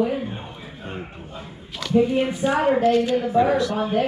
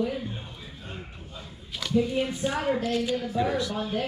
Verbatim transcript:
Picking Insider, David in the Bird on deck.